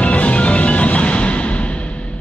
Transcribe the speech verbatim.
(no speech)